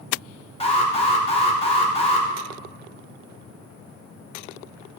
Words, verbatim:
(no speech)